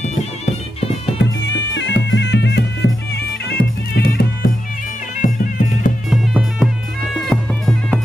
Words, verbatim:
(no speech)